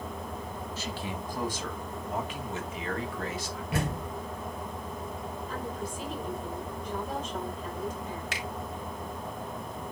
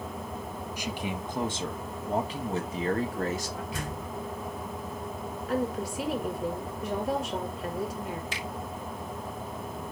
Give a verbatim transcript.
She came closer, walking with the airy grace. On the preceding evening, Jean Valjean had lit a path.